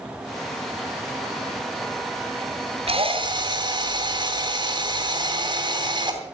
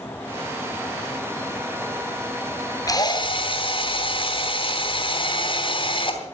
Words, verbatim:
(no speech)